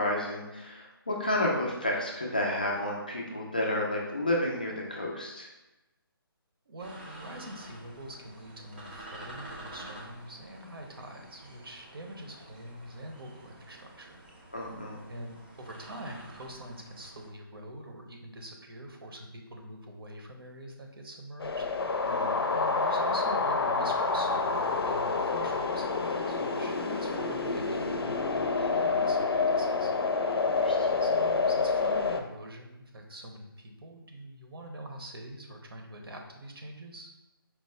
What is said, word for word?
Rising. What kind of effects could that have on people that are like living near the coast? Well, rising sea levels can lead to more flooding from storms and high tides, which damages homes and local infrastructure. Oh no. And over time, coastlines can slowly erode or even disappear, forcing people to move away from areas that get submerged. And there's also a bigger risk of storm and flash flooding sometimes, which means flooding can make people vulnerable to severe disease. Understood. So, since flooding and erosion affect so many people, do you want to know how cities are trying to adapt to these changes?